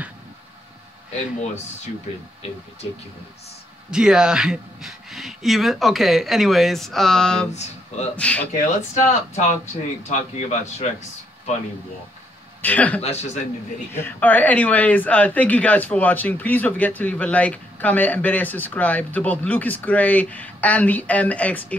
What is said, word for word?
And more stupid and ridiculous. Yeah. Even okay. Anyways, um. Well, okay, let's stop talking talking about Shrek's funny walk. Let's just end the video. All right. Anyways, uh, thank you guys for watching. Please don't forget to leave a like, comment, and better subscribe to both Lucas Gray and the M X